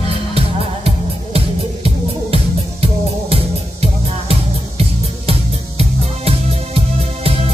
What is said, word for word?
(no speech)